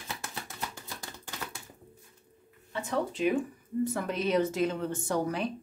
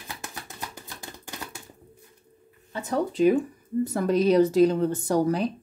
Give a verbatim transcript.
I told you, somebody here was dealing with a soulmate.